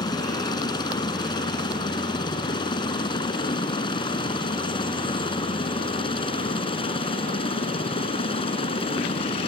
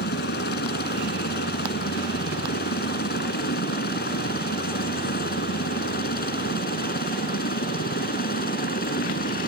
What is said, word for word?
(no speech)